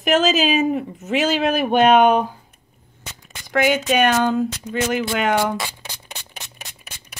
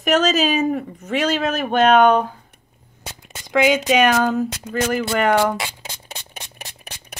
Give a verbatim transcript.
fill it in really, really well. Spray it down really well.